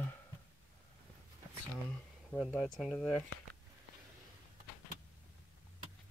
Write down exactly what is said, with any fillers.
some red lights under there.